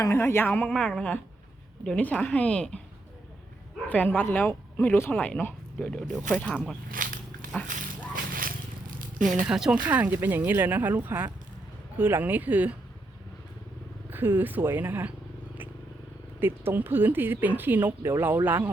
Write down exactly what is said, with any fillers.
นะคะยาวมากๆนะคะเดี๋ยวนิชาให้แฟนวัดแล้วไม่รู้เท่าไหร่เนาะเดี๋ยวเดี๋ยวเดี๋ยวค่อยถามก่อนอ่ะนี่นะคะช่วงข้างจะเป็นอย่างนี้เลยนะคะลูกค้าคือหลังนี้คือคือสวยนะคะติดตรงพื้นที่เป็นขี้นกเดี๋ยวเราล้าง